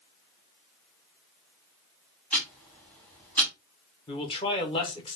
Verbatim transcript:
We will try a less